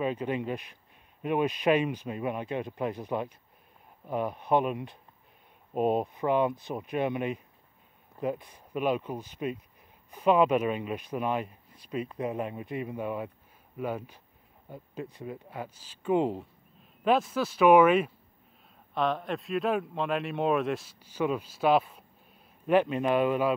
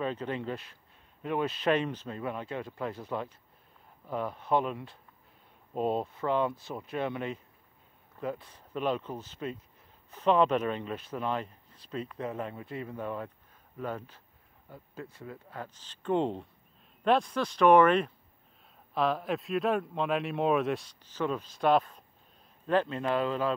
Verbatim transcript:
very good English. It always shames me when I go to places like uh, Holland or France or Germany that the locals speak far better English than I speak their language, even though I've learnt uh, bits of it at school. That's the story. Uh, if you don't want any more of this sort of stuff, let me know and I